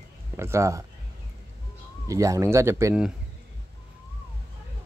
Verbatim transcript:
แล้วก็อีกอย่างหนึ่งก็จะเป็น